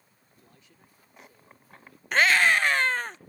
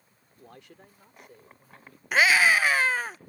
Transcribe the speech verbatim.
Why should I not say it?